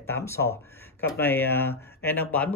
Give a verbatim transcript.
tám sò. Cặp này em đang bán